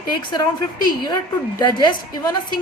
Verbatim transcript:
takes around fifty years to digest even a single